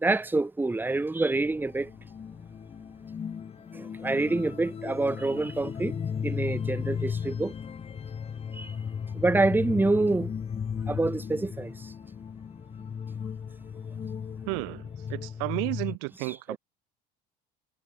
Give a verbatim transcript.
That's so cool. I remember reading a bit I reading a bit about Roman concrete in a general history book, but I didn't know about the specifics. Hmm. It's amazing to think about